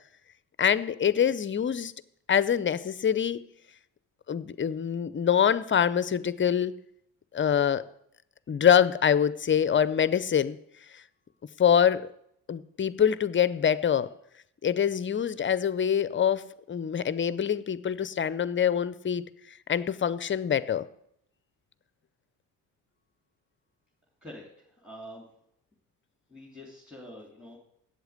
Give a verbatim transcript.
and it is used as a necessary non pharmaceutical uh, drug, I would say, or medicine for people to get better. It is used as a way of mm, enabling people to stand on their own feet and to function better. Correct. Um, we just uh, you know